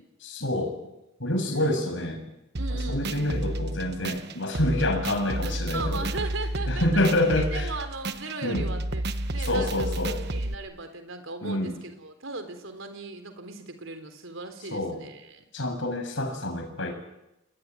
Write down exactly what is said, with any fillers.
そう、無料すごいですよね。うんうん、そんで考えると全然まあその時は変わらないかもしれないけどでもあのゼロよりはって、ね、うん、そうそうそう気になればってなんか思うんですけど、うん、ただでそんなになんか見せてくれるの素晴らしいですね。ちゃんとねスタッフさんもいっぱい